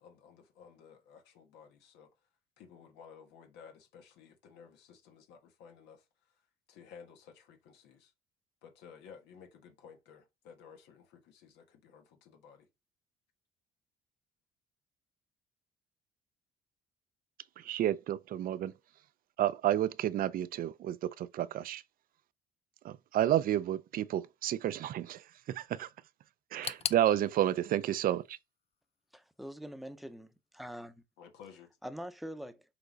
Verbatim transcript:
on, on the on the actual body. So people would want to avoid that, especially if the nervous system is not refined enough to handle such frequencies. But uh, yeah, you make a good point there, that there are certain frequencies that could be harmful to the body. Appreciate Doctor Morgan. Uh, I would kidnap you too with Doctor Prakash. Uh, I love you, people. Seeker's Mind. That was informative. Thank you so much. I was going to mention... Um, My pleasure. I'm not sure, like,